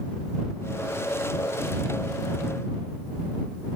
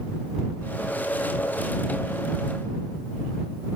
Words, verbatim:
(no speech)